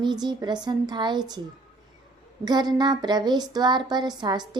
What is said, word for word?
સ્વામીજી પ્રસન્ન થાય છે. ઘરના પ્રવેશ દ્વાર પર શાસ્ત્રી